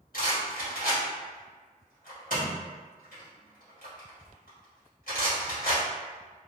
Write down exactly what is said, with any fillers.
(no speech)